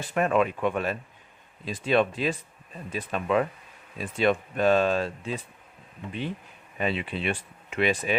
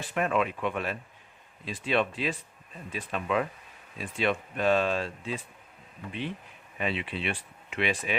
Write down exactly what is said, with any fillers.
displacement or equivalent, instead of this and this number, instead of uh, this b, and you can use two S A.